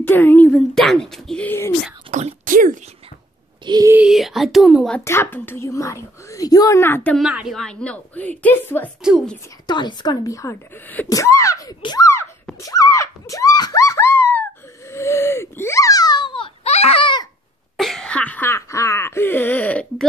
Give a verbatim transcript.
didn't even damage me. Now I'm gonna kill you now. I don't know what happened to you, Mario. You're not the Mario I know. This was too easy. I thought it's gonna be harder. No! Ha ha ha!